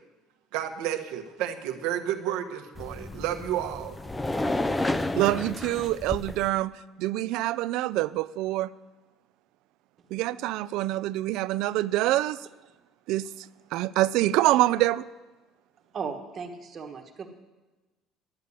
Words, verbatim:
God bless you. Thank you. Very good word this morning. Love you all. Love you too, Elder Durham. Do we have another before? We got time for another. Do we have another? Does this? I, I see you. Come on, Mama Deborah. Oh, thank you so much. Good.